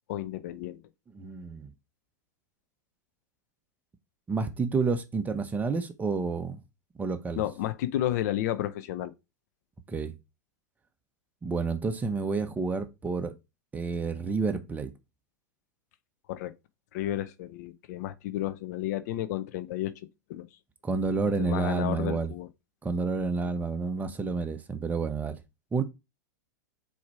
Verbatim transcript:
o independiente. Mm. ¿Más títulos internacionales o, o No, locales? más títulos de la liga profesional. Ok. Bueno, entonces me voy a jugar por eh, River Plate. Correcto. River es el que más títulos en la liga tiene con treinta y ocho títulos. Con Y dolor es en el el más alma ganador del igual. fútbol. Con dolor en el alma. No, no se lo merecen, pero bueno, dale. Un,